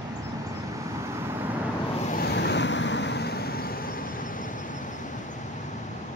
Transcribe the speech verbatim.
(no speech)